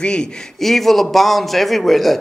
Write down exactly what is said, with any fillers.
Evil abounds everywhere. The